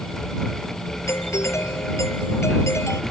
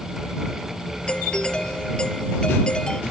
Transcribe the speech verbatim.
(no speech)